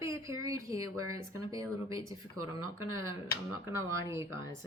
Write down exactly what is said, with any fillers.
be a period here where it's going to be a little bit difficult. I'm not gonna I'm not gonna lie to you guys,